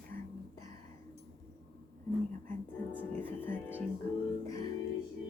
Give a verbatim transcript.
감사합니다. 언니가 반찬 집에서 사드린 겁니다.